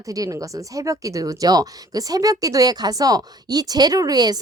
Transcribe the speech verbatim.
드리는 것은 새벽 기도죠. 그 새벽 기도에 가서 이 죄를 위해서